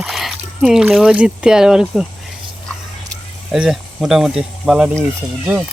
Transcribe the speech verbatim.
এই নেবো জিততে আর অর্ক এই যে মোটামুটি বালাডি হয়েছে বুঝছো